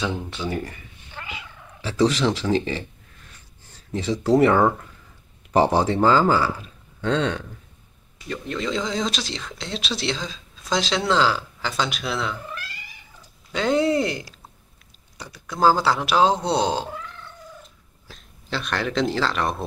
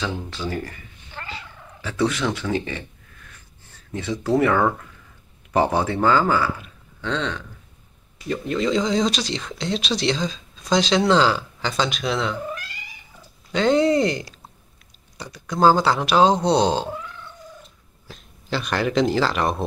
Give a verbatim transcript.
生子女，哎，独生子女，你是独苗宝宝的妈妈，嗯，有有有有有自己，哎，自己还翻身呢，还翻车呢，哎，打跟妈妈打声招呼，让孩子跟你打招呼。